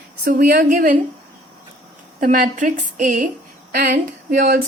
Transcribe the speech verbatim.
So we are given the matrix A and we are also